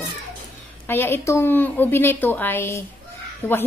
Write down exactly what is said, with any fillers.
Kaya itong ubi na ito ay